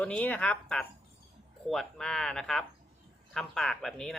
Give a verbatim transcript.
ตัวนี้นะครับตัดขวดมานะครับทำปากแบบนี้นะ